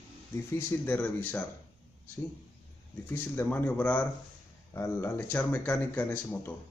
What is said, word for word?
difícil de revisar, ¿sí? Difícil de maniobrar al, al echar mecánica en ese motor.